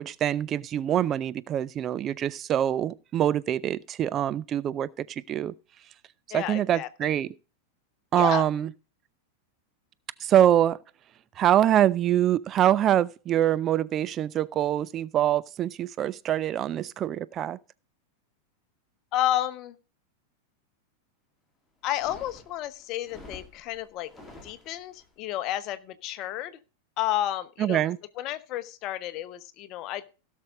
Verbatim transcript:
which then gives you more money because, you know, you're just so motivated to, um, do the work that you do. So I Yeah, think that that's exactly. great. Yeah. Um, so how have you how have your motivations or goals evolved since you first started on this career path? Um, I almost want to say that they've kind of like deepened, you know, as I've matured. Um, you know, because Okay. like when I first started, it was, you know, I